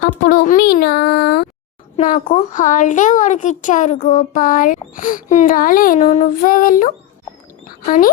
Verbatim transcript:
అప్పుడు మీనా, నాకు holiday work ఇచ్చారు గోపాల్, రాలేను, నువ్వే వెళ్ళు అని